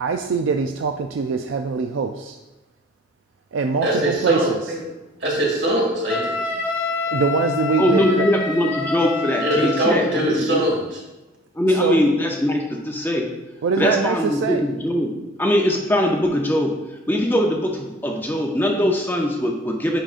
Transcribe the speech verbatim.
I see that he's talking to his heavenly hosts in multiple that's places. Son. That's his sons, ain't it? The ones that we. Oh no, you have to want to joke for that. Yeah, he's talking to his sons. I mean, so, I mean, that's nice to, to say. What is that's that nice to say? Job. I mean, it's found in the book of Job. But if you go to the book of Job, none of those sons were, were given